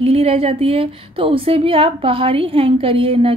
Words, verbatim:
गीली रह जाती है तो उसे भी आप बाहर ही हैंग करिए, न